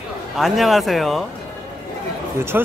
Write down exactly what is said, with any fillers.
안녕하세요.